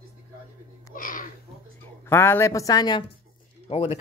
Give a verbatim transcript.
Hvala lepo, Sanja. Mogu da